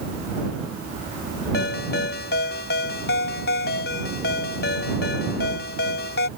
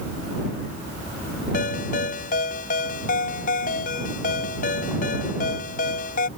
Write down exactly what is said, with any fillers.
(no speech)